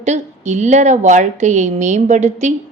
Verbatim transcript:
இல்லற வாழ்க்கையை மேம்படுத்தி